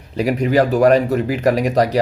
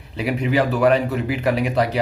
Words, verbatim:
लेकिन फिर भी आप दोबारा इनको रिपीट कर लेंगे ताकि